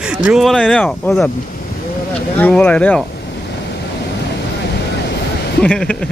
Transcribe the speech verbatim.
อยู่อะไรแล้วว่าสัตว์อยู่อะไรแล้ว